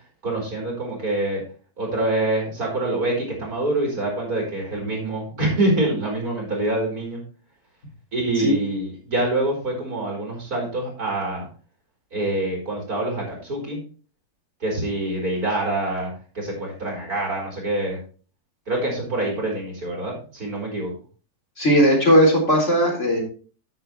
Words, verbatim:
conociendo como que otra vez Sakura lo ve aquí que está maduro y se da cuenta de que es el mismo, la misma mentalidad del niño. Sí, Y ya luego fue como algunos saltos a eh, cuando estaban los Akatsuki, que si de Idara, que secuestran a Gaara, no sé qué. Creo que eso es por ahí, por el inicio, ¿verdad? Si no me equivoco. sí, de hecho eso pasa.